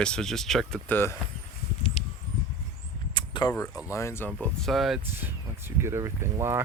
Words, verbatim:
So just check that the cover aligns on both sides. Once you get everything locked,